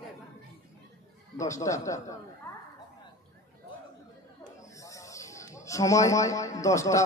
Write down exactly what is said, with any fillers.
দশটা সময় দশটা